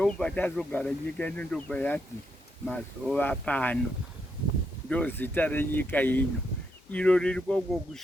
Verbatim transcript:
Patazogara nyika inondobva yati mazuva pano ndozita renyika ino iro riri koko